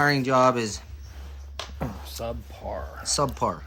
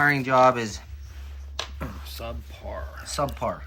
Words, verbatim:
Hiring job is subpar. Subpar.